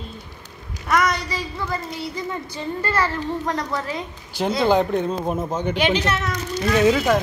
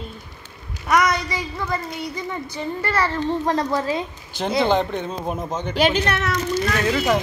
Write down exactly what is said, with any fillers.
ஆ இது இங்க பாருங்க இது நான் ஜென்டலா ரிமூவ் பண்ண போறேன். ஜென்டலா எப்படி ரிமூவ் பண்ண பாக்கெட் கொஞ்சம் இங்க இருட்டா